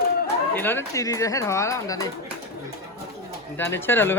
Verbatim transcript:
이거는 띠리를 해서 하라 한다니. 일단은 채를